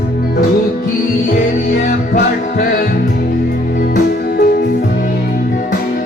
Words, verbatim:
தூக்கி எறியப்பட்ட